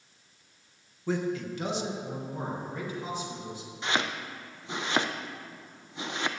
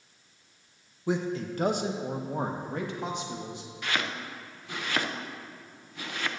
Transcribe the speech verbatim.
With a dozen or more great hospitals